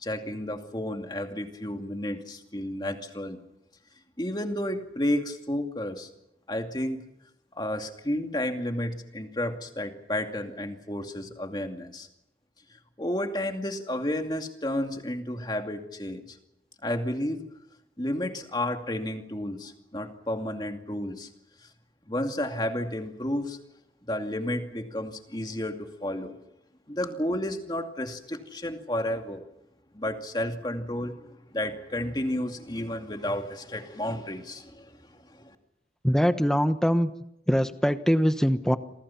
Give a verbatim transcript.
Checking the phone every few minutes feel natural. Even though it breaks focus, I think uh, screen time limits interrupts that pattern and forces awareness. Over time, this awareness turns into habit change. I believe limits are training tools, not permanent rules. Once the habit improves, the limit becomes easier to follow. The goal is not restriction forever, but self control that continues even without strict boundaries. That long term perspective is important.